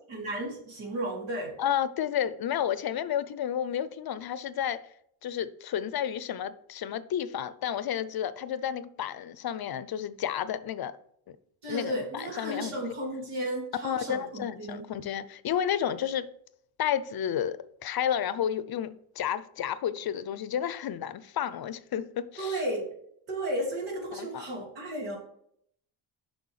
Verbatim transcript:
很难形容，对。啊，对对，没有，我前面没有听懂，因为我没有听懂它是在就是存在于什么什么地方，但我现在知道它就在那个板上面，就是夹在那个嗯那个对对对，它板上面。很省空间，超哦，真省的是很省空间。空间，因为那种就是袋子开了，然后用用夹子夹回去的东西，真的很难放，我觉得很对对，所以那个东西我难放。好爱哦。